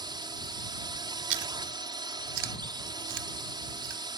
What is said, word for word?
(no speech)